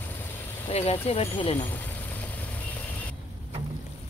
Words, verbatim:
হয়ে গেছে, এবার ঢেলে নেব।